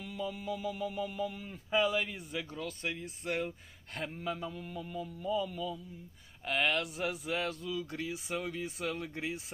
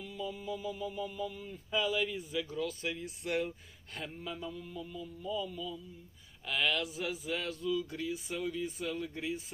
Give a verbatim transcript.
Mom, Helevise, grosse Wissel, Hemmemomomomom, Ez, Ez, Ezu, Grisel, Wissel, Grisel.